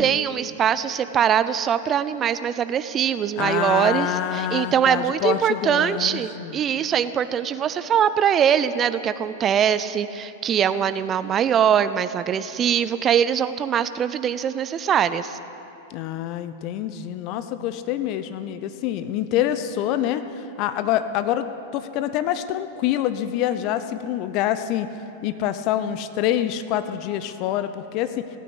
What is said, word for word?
tem um espaço separado só para animais mais agressivos, maiores. Ah, então é muito importante, grande. E isso é importante você falar para eles, né, do que acontece, que é um animal maior, mais agressivo, que aí eles vão tomar as providências necessárias. Ah, entendi. Nossa, gostei mesmo, amiga. Assim, me interessou, né? Ah, agora, agora eu tô ficando até mais tranquila de viajar assim para um lugar assim e passar uns três, quatro dias fora, porque assim